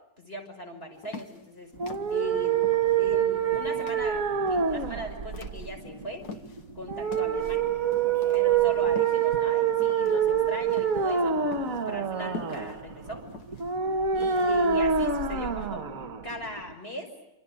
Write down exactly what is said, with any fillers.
pues ya pasaron varios años, entonces eh, eh, una semana una semana después de que ella se fue, contactó a mi hermano, pero solo a decirnos, ay, sí, los extraño y todo eso, pero al final nunca regresó. Y, y así sucedió como cada mes